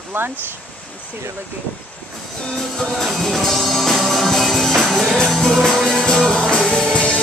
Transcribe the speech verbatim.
Lunch in City yeah. Lagoon.